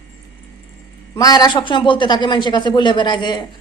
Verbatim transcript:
মায়েরা সবসময় বলতে থাকে মানুষের কাছে বলে বেড়ায় যে